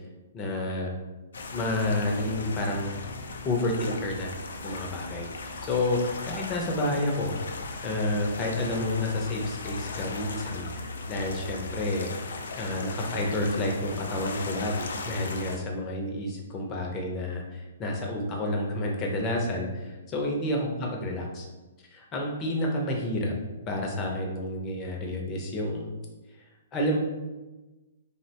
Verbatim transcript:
na ma naging parang overthinker na ng mga bagay. So, kahit nasa bahay ako, ah, kahit alam mong nasa safe space ka minsan, dahil siyempre, ah, naka-fight or flight yung katawan ko lagi dahil nga sa mga iniisip kong bagay na nasa utak ko lang naman kadalasan. So, hindi ako makapag-relax. Ang pinakamahirap para sa'kin nung nangyayari yun is yung alam